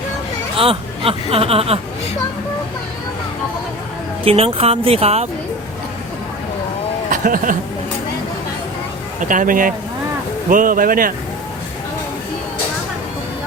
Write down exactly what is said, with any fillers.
อ่ะอ่ะอ่ะอ่ะอ่ะกินทั้งคำสิครับอาการเป็นไงเวอร์ไปปะเนี่ย